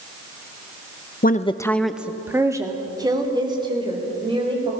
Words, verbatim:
One of the tyrants of Persia killed his tutor merely for